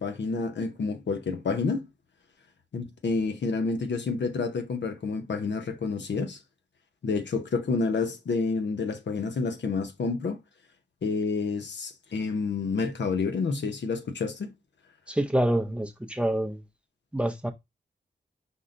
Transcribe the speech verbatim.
página, eh, como cualquier página. En- eh, generalmente yo siempre trato de comprar como en páginas reconocidas. De hecho, creo que una de las, de, de las páginas en las que más compro es en Mercado Libre, no sé si la escuchaste. Sí, claro, lo he escuchado bastante.